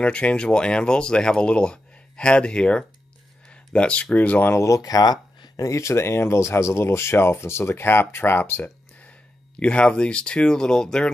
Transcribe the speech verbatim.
Interchangeable anvils. They have a little head here that screws on a little cap, and each of the anvils has a little shelf, and so the cap traps it. You have these two little, they're